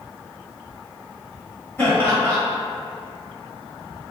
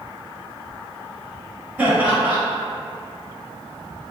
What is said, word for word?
(no speech)